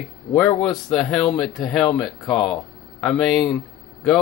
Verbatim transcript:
Where was the helmet to helmet call? I mean,